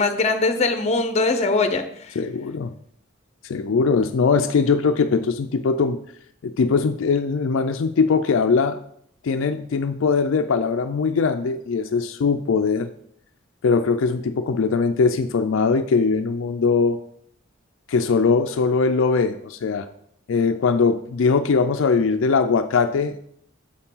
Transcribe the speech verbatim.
más grandes del mundo de cebolla. Seguro, seguro. Es- No, es que yo creo que Petro es un tipo, tom- el tipo es un, el man es un tipo que habla, tiene, tiene un poder de palabra muy grande y ese es su poder, pero creo que es un tipo completamente desinformado y que vive en un mundo que solo, solo él lo ve. O sea, eh, cuando dijo que íbamos a vivir del aguacate,